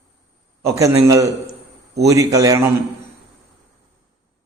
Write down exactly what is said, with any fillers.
ഒക്കെ നിങ്ങൾ ഊരിക്കളയണം.